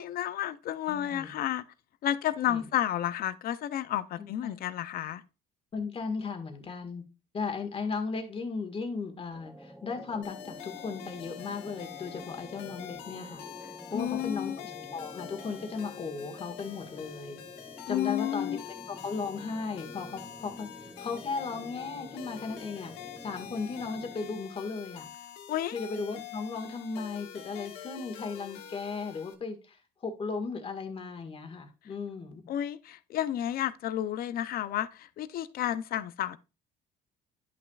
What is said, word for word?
น่ารักจังเลยอะค่ะ แล้วกับน้องสาวล่ะคะ ก็แสดงออกแบบนี้เหมือนกันเหรอคะ? เหมือนกันค่ะ เหมือนกัน แต่ไอ้ ไอ้น้องเล็กยิ่ง ยิ่ง เอ่อ ได้ความรักจากทุกคนไปเยอะมากเลย โดยเฉพาะไอ้เจ้าน้องเล็กเนี่ยค่ะ เพราอืะว่าเขาเป็นน้องคนม สุดท้องอะ ทุกคนก็จะมาโอ๋เขากันหมดเลย อจืำได้ว่าตอนเล็ก ๆ พอเขาร้องไห้ พอเขา พอเขา เขาแค่ร้อง ขึ้นมาแค่นั้นเองอะ สาม คนพี่น้องจะไปรุมเขาเลยอะ อุ๊ย! คือจะไปดูว่าน้องร้องทำไม เกิดอะไรขึ้น ใครรังแก หรือว่าไปหกล้ม หรืออะไรมา อย่างเงี้ยค่ะ อืม อุ๊ย! อย่างเงี้ยอยากจะรู้เลยนะคะว่า วิธีการสั่งสอน